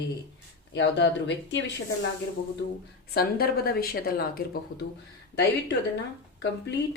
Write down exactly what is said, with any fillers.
ಯಾವುದಾದ್ರೂ ವ್ಯಕ್ತಿಯ ವಿಷಯದಲ್ಲಾಗಿರಬಹುದು, ಸಂದರ್ಭದ ವಿಷಯದಲ್ಲಾಗಿರಬಹುದು, ದಯವಿಟ್ಟು ಅದನ್ನ ಕಂಪ್ಲೀಟ್